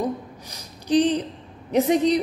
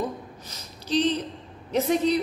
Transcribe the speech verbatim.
कि जैसे कि